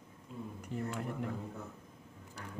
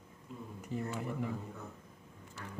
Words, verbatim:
ที วาย เอส หนึ่ง